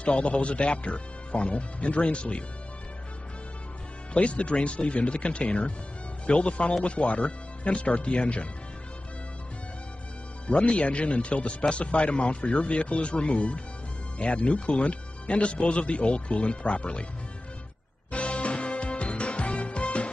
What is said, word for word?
Install the hose adapter, funnel, and drain sleeve. Place the drain sleeve into the container, fill the funnel with water, and start the engine. Run the engine until the specified amount for your vehicle is removed, add new coolant, and dispose of the old coolant properly.